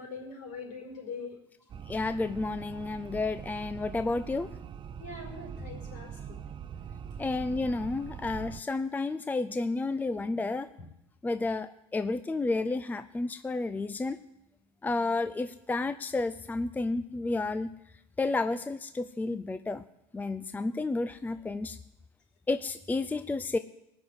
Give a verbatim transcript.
Morning, how are you doing today? Yeah, good morning. I'm good. And what about you? Yeah, I'm good. Thanks for asking. And you know, uh, sometimes I genuinely wonder whether everything really happens for a reason or if that's uh, something we all tell ourselves to feel better. When something good happens, it's easy to say.